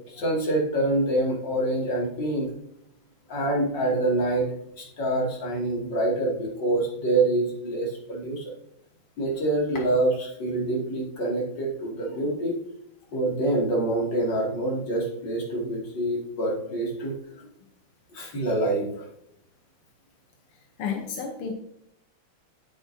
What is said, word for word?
Sunset turned them orange and pink, and at the night, stars shining brighter because there is less pollution. Nature loves feel deeply connected to the beauty. For them, the mountain are not just place to visit, but place to feel alive. And some people